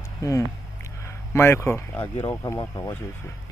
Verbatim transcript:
嗯，麦克。啊，几楼看嘛？看我休息。